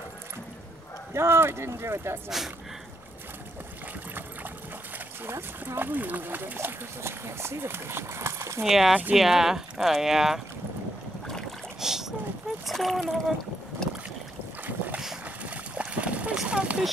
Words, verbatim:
No, it didn't do it that time. See, that's the problem now, though. Don't you see, Crystal? She can't see the fish. Yeah, yeah. Oh, yeah. She's like, what's going on? There's no fish.